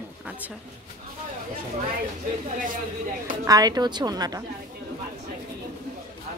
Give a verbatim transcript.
আচ্ছা, আর এটা হচ্ছে ওড়নাটা।